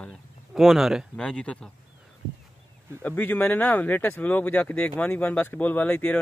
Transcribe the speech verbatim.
कौन हारे? मैं जीता था। अभी जो मैंने ना लेटेस्ट व्लॉग में जाके देख वन वन बास्केटबॉल वाला ही तेरह